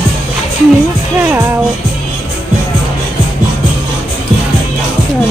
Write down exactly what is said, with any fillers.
หิวข้าว